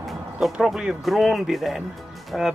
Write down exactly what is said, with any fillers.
They'll probably have grown by then. Uh,